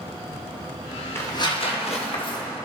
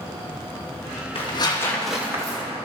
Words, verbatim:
(no speech)